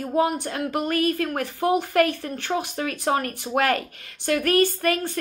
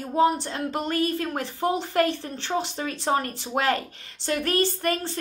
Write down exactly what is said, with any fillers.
you want and believing with full faith and trust that it's on its way. So these things that